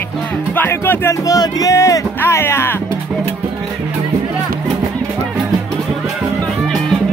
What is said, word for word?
Parco del Bodier! Aia!